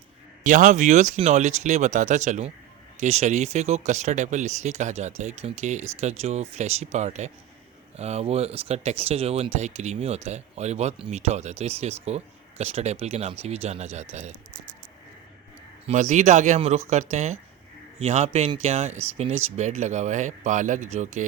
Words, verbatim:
यहाँ व्यूअर्स की नॉलेज के लिए बताता चलूँ कि शरीफे को कस्टर्ड एप्पल इसलिए कहा जाता है क्योंकि इसका जो फ्लैशी पार्ट है वो उसका टेक्सचर जो है वो इंतहाई क्रीमी होता है और ये बहुत मीठा होता है, तो इसलिए इसको कस्टर्ड एप्पल के नाम से भी जाना जाता है। मज़ीद आगे हम रुख करते हैं। यहाँ पे इनके यहाँ स्पिनच बेड लगा हुआ है, पालक जो कि